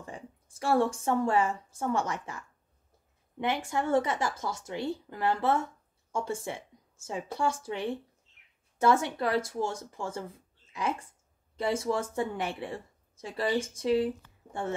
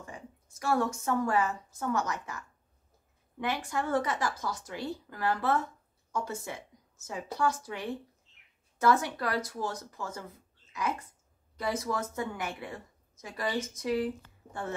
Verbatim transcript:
of it. It's going to look somewhere, somewhat like that. Next, have a look at that plus three. Remember, opposite. So plus three doesn't go towards the positive x, goes towards the negative. So it goes to the